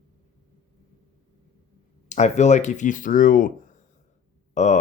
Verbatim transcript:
I feel like if you threw uh,